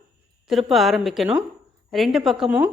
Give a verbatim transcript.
திருப்ப ஆரம்பிக்கணும். ரெண்டு பக்கமும்